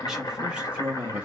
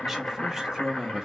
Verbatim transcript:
I shall first throw out a